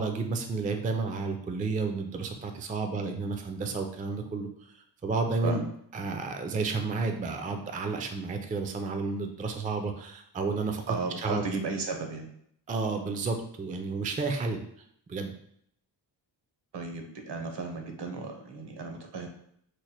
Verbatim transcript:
أجيب مثلًا العيب دايمًا على الكلية وإن الدراسة بتاعتي صعبة لإن أنا في هندسة والكلام ده كله، فباقعد دايمًا فاهمك. آآ زي شماعات بقى، أقعد أعلّق شماعات كده مثلًا على إن الدراسة صعبة أو إن أنا فقدت آه، بتحاول الشغف. تجيب أي سبب يعني. آه بالضبط، ويعني ومش لاقي حل بجد. طيب أنا فاهمك جدًا، ويعني أنا متفهم